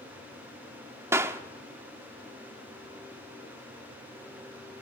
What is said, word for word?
(no speech)